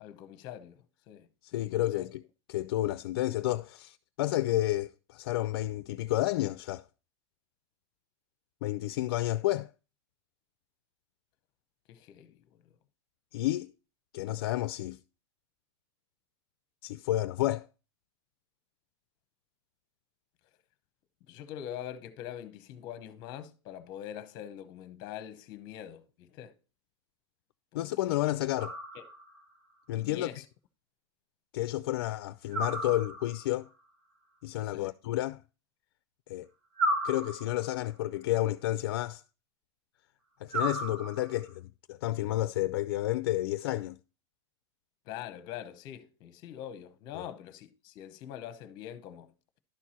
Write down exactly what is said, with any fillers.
al comisario, sí. Sí, creo que, que, que tuvo una sentencia, todo. Pasa que pasaron veintipico de años ya, veinticinco años después, Qué heavy, boludo. y que no sabemos si, si fue o no fue. Yo creo que va a haber que esperar veinticinco años más para poder hacer el documental sin miedo, ¿viste? No sé cuándo lo van a sacar. Eh, Ni Entiendo que, eso. que ellos fueron a, a filmar todo el juicio, hicieron la Sí. cobertura. Eh, Creo que si no lo sacan es porque queda una instancia más. Al final es un documental que lo están filmando hace prácticamente diez años. Claro, claro, sí. Y sí, obvio. Eh, No, pero sí, si encima lo hacen bien, como